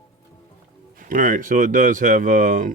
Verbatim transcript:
All right, so it does have um,